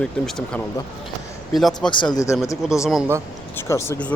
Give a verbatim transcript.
Eklemiştim kanalda. Bir latbox elde edemedik. O da zamanla çıkarsa güzel